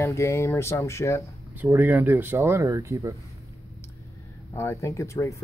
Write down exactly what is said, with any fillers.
game or some shit. So what are you going to do? Sell it or keep it? Uh, I think it's right for